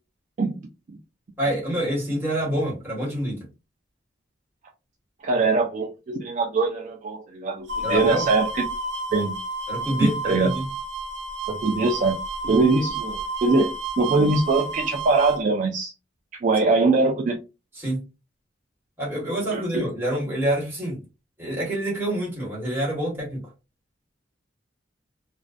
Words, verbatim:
Aí, ô, meu, esse Inter era bom, meu. Era bom time do Inter. Cara, era bom porque o treinador era bom, tá ligado? O Era Kudê nessa bom? época, bem, Era o Kudê, tá era o ligado? Kudê. O Kudê, sabe? Foi no início do ano. Quer dizer, não foi no início do ano porque tinha parado, né? Mas, tipo, ai- ainda era o Kudê. Sim. Ah, Eu, eu gostava do Kudê, meu. Ele era, um, ele era, tipo assim. ele- É que ele decaiu muito, meu, mas ele era bom técnico.